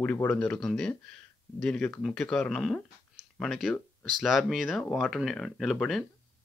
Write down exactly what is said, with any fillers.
ఊడిపోవడం జరుగుతుంది. దీనికి ముఖ్య కారణము మనకి స్లాబ్ మీద వాటర్ నిలబడి